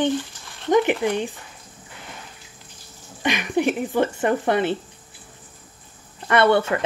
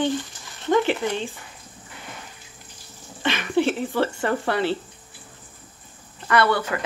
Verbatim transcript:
Look at these. I think these look so funny. I will forever.